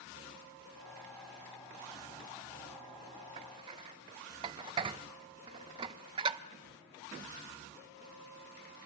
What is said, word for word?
(no speech)